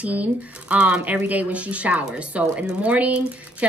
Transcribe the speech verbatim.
um, every day when she showers. So in the morning, she